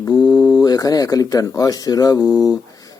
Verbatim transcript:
বু এখানে একালিপ্টান, অশ্রবু